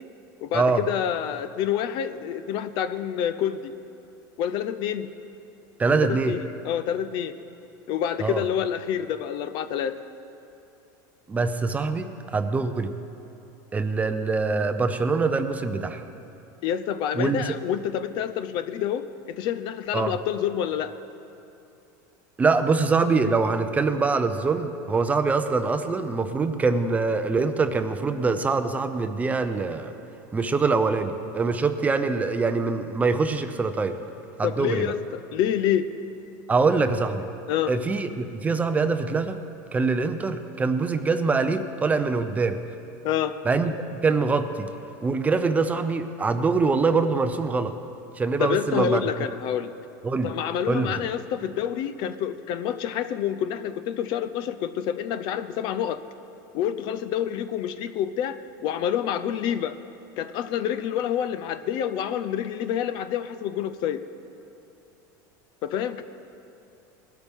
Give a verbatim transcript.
وبعد كده اه اتنين واحد، اتنين واحد بتاع جون كوندي، ولا تلاتة اتنين؟ تلاتة تلاتة اتنين. اتنين، اه تلاتة اتنين. وبعد كده اللي اه هو الاخير ده بقى ال اربعة تلاتة. بس صاحبي على الدغري، ال- ال- برشلونة ده الموسم بتاعها. يا اسطى والموسم بامانه، وانت طب انت يا اسطى مش مدريد اهو، انت شايف ان احنا طلعنا من اه الابطال ظلم ولا لا؟ لا بص يا صاحبي، لو هنتكلم بقى على الظلم، هو صاحبي اصلا اصلا المفروض كان آه، الانتر كان المفروض ده صعد صاحب من الدقيقه ال- من الشوط الاولاني، آه، من الشوط يعني ال- يعني من ما يخشش اكسترا تايم على طب ليه الدغري يا بقى. اسطى، ليه ليه؟ اقول لك يا صاحبي، اه. آه، في في يا صاحبي هدف اتلغى كان للانتر، كان بوز الجزمه عليه طالع من قدام، اه. مع ان كان مغطي. والجرافيك ده صاحبي على الدغري والله برضو مرسوم غلط، عشان نبقى طب يا بس اسطى ما ما هقول لك، انا هقول لك قول طب لي ما عملوها قول معانا لي. يا اسطى في الدوري، كان في... كان ماتش حاسم، وكنا احنا كنت انتوا في شهر اتناشر كنتوا سابقنا مش عارف بسبع نقط، وقلتوا خلاص الدوري ليكوا ومش ليكوا وبتاع، وعملوها مع جول ليفا. كانت اصلا رجل الولا هو اللي معديه، وعملوا ان رجل ليفا هي اللي معديه وحسب الجون اوف سايد. ففاهم؟